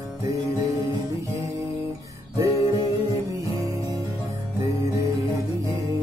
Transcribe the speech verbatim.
तेरे लिए, तेरे लिए, तेरे लिए।